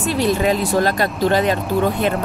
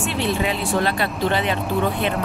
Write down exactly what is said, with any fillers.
civil realizó la captura de Arturo Germán